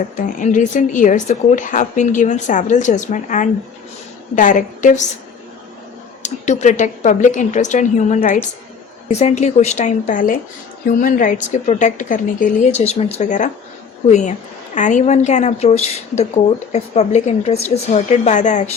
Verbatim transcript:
सकते हैं. In recent years, the court have been given several judgments and directives to protect public interest and human rights. Recently कुछ time पहले human rights के protect करने के लिए judgments वगैरह हुई हैं. Anyone can approach the court if public interest is hurted by the action